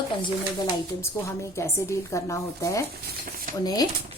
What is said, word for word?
consumable items को हमें कैसे डील करना होता है, उन्हें